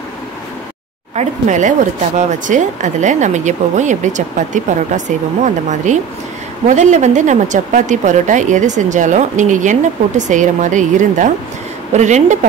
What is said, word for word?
அடுப்பு மேலே ஒரு தவா வச்சு அதில் நம்ம எப்போவும் எப்படி சப்பாத்தி பரோட்டா செய்வோமோ அந்த மாதிரி முதல்ல வந்து நம்ம சப்பாத்தி பரோட்டா எது செஞ்சாலும் நீங்கள் எண்ணெய் போட்டு செய்கிற மாதிரி இருந்தால் ஒரு ரெண்டு